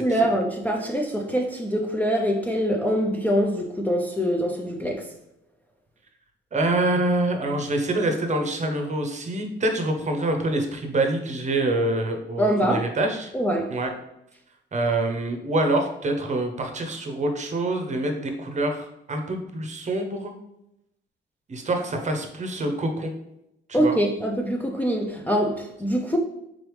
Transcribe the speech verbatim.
Couleur, tu partirais sur quel type de couleur et quelle ambiance du coup dans ce, dans ce duplex? Euh, alors, je vais essayer de rester dans le chaleureux aussi. Peut-être je reprendrai un peu l'esprit Bali que j'ai euh, au En premier bas? étage. Ouais. Ouais. Euh, ou alors, peut-être euh, partir sur autre chose et mettre des couleurs un peu plus sombres, histoire que ça fasse plus euh, cocon, tu Ok, vois. un peu plus cocooning. Alors, du coup,